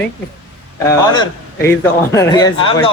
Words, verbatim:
Uh, owner. He's the owner. Yes. I'm the